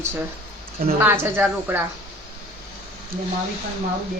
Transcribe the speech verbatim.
છે પાંચ હજાર રોકડા ને મારી પણ મારું